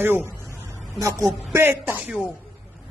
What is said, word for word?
yo nakobeta yo